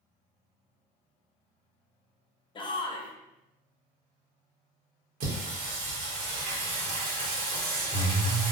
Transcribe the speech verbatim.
(no speech)